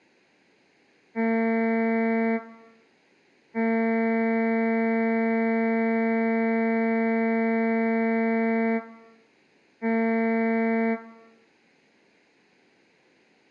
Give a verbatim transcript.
(no speech)